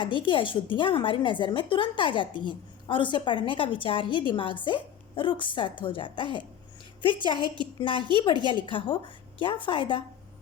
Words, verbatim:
आदि की अशुद्धियाँ हमारी नज़र में तुरंत आ जाती हैं और उसे पढ़ने का विचार ही दिमाग से रुखसत हो जाता है। फिर चाहे कितना ही बढ़िया लिखा हो, क्या फ़ायदा।